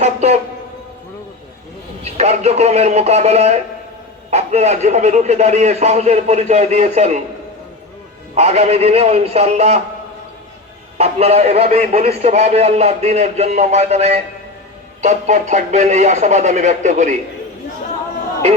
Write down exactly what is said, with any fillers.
কার্যক্রমের মোকাবেলায় আপনারা যেভাবে রুখে দাঁড়িয়ে সাহসের পরিচয় দিয়েছেন, আগামী দিনেও ইনশাআল্লাহ আপনারা এভাবেই বলিষ্ঠভাবে আল্লাহর দ্বীনের জন্য ময়দানে তৎপর থাকবেন, এই আশাবাদ আমি ব্যক্ত করি।